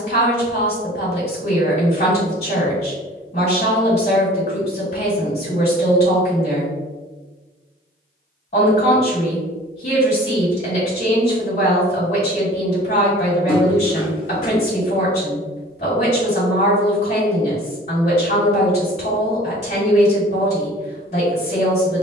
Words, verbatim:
carriage passed the public square in front of the church, Marshal observed the groups of peasants who were still talking there. On the contrary, he had received, in exchange for the wealth of which he had been deprived by the revolution, a princely fortune, but which was a marvel of cleanliness, and which hung about his tall, attenuated body like the sails of a